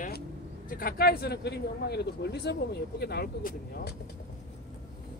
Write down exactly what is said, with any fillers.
가까이서는 그림이 엉망이라도 멀리서 보면 예쁘게 나올 거거든요.